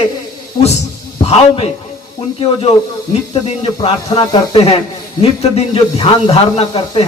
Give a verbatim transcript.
उस भाव में उनके वो जो नित्य दिन जो प्रार्थना करते हैं, नित्य दिन जो ध्यान धारणा करते हैं,